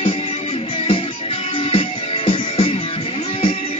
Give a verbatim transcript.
(no speech)